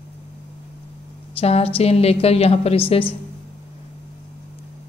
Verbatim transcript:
चार चेन लेकर यहाँ पर इसे